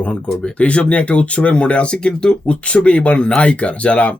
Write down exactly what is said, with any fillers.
গ্রহণ করবে। তো এইসব নিয়ে একটা উৎসবের মোড়ে আছে, কিন্তু উৎসবে এবার নায়িকা যারা